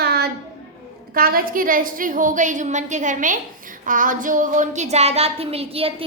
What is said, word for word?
कागज़ की रजिस्ट्री हो गई जुम्मन के घर में। आ, जो वो उनकी जायदाद थी, मिल्कियत थी,